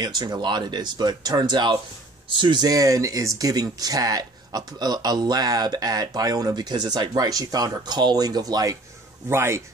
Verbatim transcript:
answering a lot of this, but turns out Suzanne is giving Kat a, a, a lab at Biona because it's like, right, she found her calling of like, right,